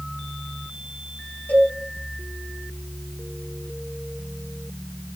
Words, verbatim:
(no speech)